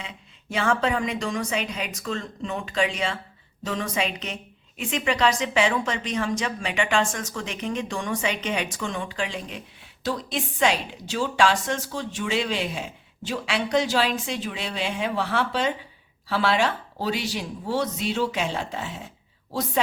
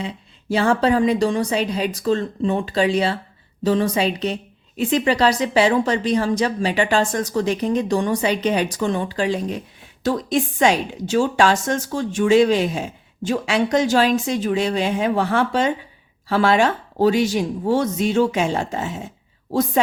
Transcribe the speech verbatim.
है। यहाँ पर हमने दोनों साइड हेड्स को नोट कर लिया, दोनों साइड के। इसी प्रकार से पैरों पर भी हम जब मेटाटार्सल्स को देखेंगे दोनों साइड के हेड्स को नोट कर लेंगे। तो इस साइड जो टार्सल्स को जुड़े हुए हैं, जो एंकल जॉइंट से जुड़े हुए हैं, वहाँ पर हमारा ओरिजिन वो ज़ीरो कहलाता है। उस